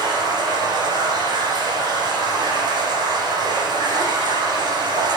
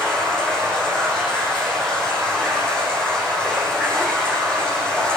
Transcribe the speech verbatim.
(no speech)